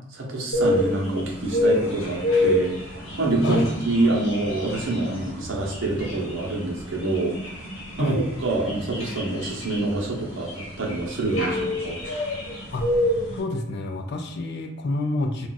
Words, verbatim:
サトシさんに何かお聞きしたいことがあって、まあ、旅行先あの私も探しているところがあるんですけど、何かサトシさんのおすすめの場所とかあったりはするんでしょうか？あ、そうですね。私このもうじゅっ